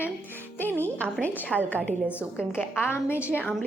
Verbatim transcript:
તેની આપણે છાલ કાઢી લેશું, કેમ કે આ અમે જે આંબલી